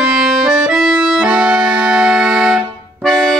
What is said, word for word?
(no speech)